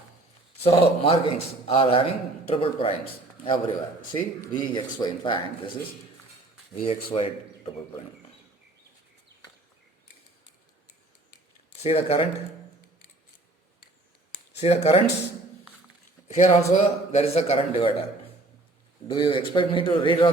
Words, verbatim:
So markings are having triple primes everywhere. See, V X Y, in fact, this is V X Y triple prime. See the current? See the currents? Here also there is a current divider. Do you expect me to redraw